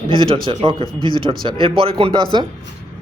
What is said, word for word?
Visitor chair, ওকে visitor chair. এরপরে কোনটা আছে?